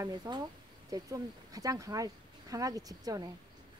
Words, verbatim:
하면서 이제 좀 가장 강할, 강하기 직전에